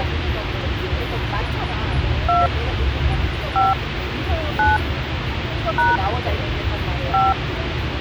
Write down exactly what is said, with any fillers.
많잖아. 나오자 이랬단 말이야.